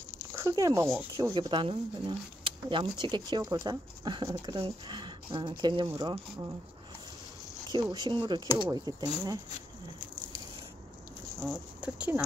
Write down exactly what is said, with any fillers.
크게 뭐 키우기보다는 그냥 야무지게 키워보자 그런 어, 개념으로 어, 키우고 식물을 키우고 있기 때문에 어, 특히나